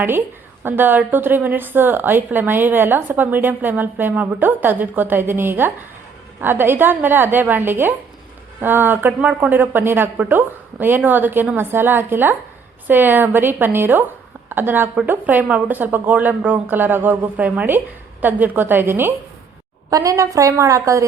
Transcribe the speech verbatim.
ಮಾಡಿ ಒಂದು two three minutes I flame highway ಅಲ್ಲ ಸ್ವಲ್ಪ ಮೀಡಿಯಮ್ ಫ್ಲೇಮಲ್ಲಿ ಫ್ಲೇಮ್ ಮಾಡಿಬಿಟ್ಟು ತೆಗೆದಿಟ್ಕೋತಾ ಇದ್ದೀನಿ. ಈಗ ಅದು ಇದಾದಮೇಲೆ ಅದೇ ಬಾಣಲಿಗೆ ಕಟ್ ಮಾಡ್ಕೊಂಡಿರೋ ಪನ್ನೀರ್ ಹಾಕ್ಬಿಟ್ಟು, ಏನು ಅದಕ್ಕೇನು ಮಸಾಲ ಹಾಕಿಲ್ಲ, ಸೇ ಬರೀ ಪನ್ನೀರು ಅದನ್ನು ಹಾಕ್ಬಿಟ್ಟು ಫ್ರೈ ಮಾಡಿಬಿಟ್ಟು ಸ್ವಲ್ಪ ಗೋಲ್ಡನ್ ಬ್ರೌನ್ ಕಲರ್ ಆಗೋವರೆಗೂ ಫ್ರೈ ಮಾಡಿ ತೆಗೆದಿಟ್ಕೋತಾ ಇದ್ದೀನಿ. ಪನ್ನೀರ್ನ ಫ್ರೈ ಮಾಡಿ ಹಾಕೋದ್ರಿಂದ